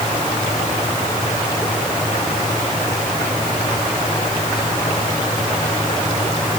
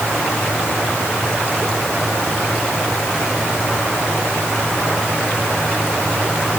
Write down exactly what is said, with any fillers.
(no speech)